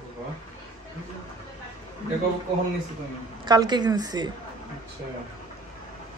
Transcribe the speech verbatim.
কখন নিচ্ছি তুমি? কালকে কিনছি। আচ্ছা